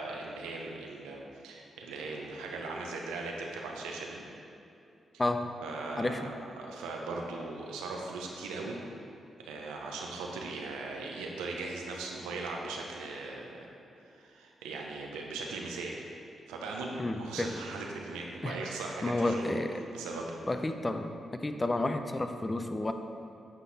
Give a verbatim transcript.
اللي هي ال اللي هي الحاجة اللي عاملة زي الدراع اللي هي بتركب على الشاشة دي. آه، عارفها. آآ فبرضه صرف فلوس كتير أوي آآ عشان خاطر ي يقدر يجهّز نَفْسه إن هو يلعب بشكل يعني ب بشكل مثالي، فبقى مدمن، ما إمم، هو ص فاهم. حاطط إدمان وهيخسر ما حاجات هو كتير آآ بسببها. وأكيد طبعًا، أكيد طبعًا واحد صرف فلوس و